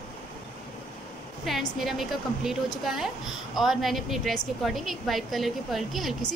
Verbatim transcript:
friends मेरा makeup complete हो चुका है और मैंने अपनी ड्रेस के अकॉर्डिंग एक वाइट कलर के पर्ल की हल्की सी